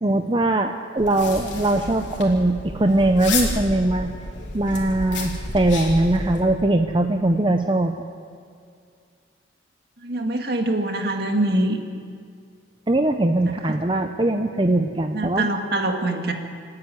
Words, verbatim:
สมมติว่าเราเราชอบคนอีกคนหนึ่งแล้วมีคนหนึ่งมามาใส่แหวนนั้นนะคะเราจะเห็นเขาเป็นคนที่เราชอบยังไม่เคยดูนะคะเรื่องนี้อันนี้เราเห็นผ่านๆแต่ว่าก็ยังไม่เคยดูเหมือนกันแต่ว่า แนวตลกตลกเหมือนกัน